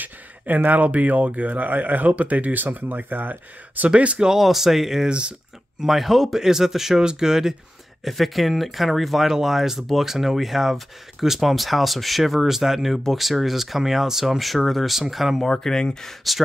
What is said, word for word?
and that'll be all good. I, I hope that they do something like that. So basically all I'll say is my hope is that the show's good. If it can kind of revitalize the books. I know we have Goosebumps House of Shivers. That new book series is coming out, so I'm sure there's some kind of marketing strategy